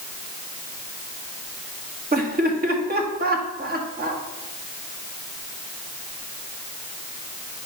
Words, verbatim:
(no speech)